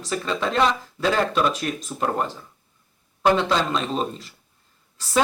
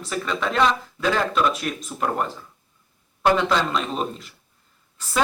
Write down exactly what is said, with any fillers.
секретаря, директора чи супервайзера. Пам'ятаємо найголовніше.